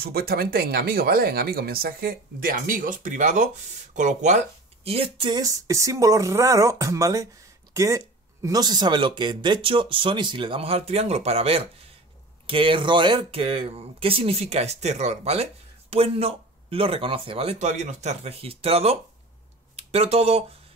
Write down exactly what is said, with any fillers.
supuestamente en amigos, ¿vale? En amigos, mensaje de amigos privado, con lo cual, y este es el símbolo raro, ¿vale? Que no se sabe lo que es. De hecho, Sony, si le damos al triángulo para ver qué error es, qué, qué significa este error, ¿vale? Pues no lo reconoce, ¿vale? Todavía no está registrado, pero todo